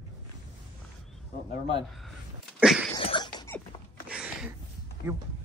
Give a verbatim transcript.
Oh, never mind. You